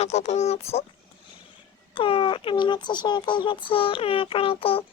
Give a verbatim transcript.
কেটে নিয়েছি। তো আমি হচ্ছে শুরুতেই হচ্ছে কড়াইতে